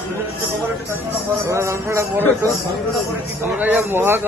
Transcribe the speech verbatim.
মহাকাল